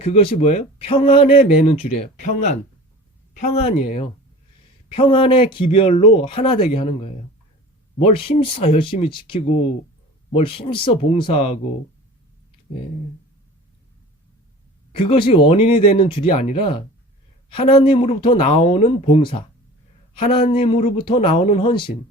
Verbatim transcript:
그것이 뭐예요? 평안에 매는 줄이에요. 평안. 평안이에요. 평안의 기별로 하나 되게 하는 거예요. 뭘 힘써 열심히 지키고 뭘 힘써 봉사하고, 예. 그것이 원인이 되는 줄이 아니라 하나님으로부터 나오는 봉사, 하나님으로부터 나오는 헌신,